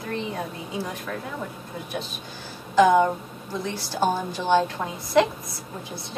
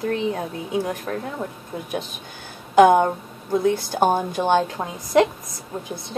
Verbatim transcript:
three, uh, the English version, which was just uh, released on July twenty-sixth, which is today.